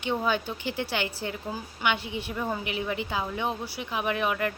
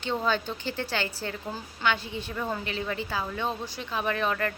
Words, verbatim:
কেউ হয়তো খেতে চাইছে এরকম মাসিক হিসেবে হোম ডেলিভারি, তাহলেও অবশ্যই খাবারের অর্ডার